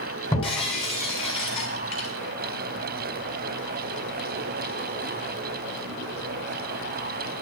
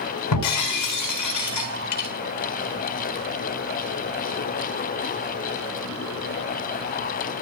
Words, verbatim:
(no speech)